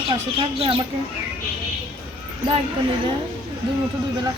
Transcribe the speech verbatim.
পাশে থাকবে, আমাকে দায়িত্ব নিবে, দুই মুঠো দুই বেলা